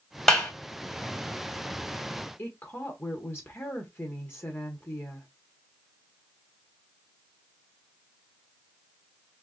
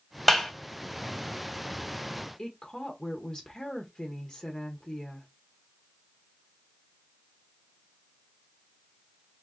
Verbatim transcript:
"It caught where it was paraffin-y," said Anthea.